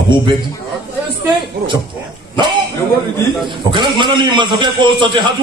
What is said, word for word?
Who begged? Now, okay,